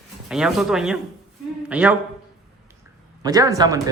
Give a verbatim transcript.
અહીંયા આવતો તો અહીંયા અહીંયા આવ મજા આવે ને સામાન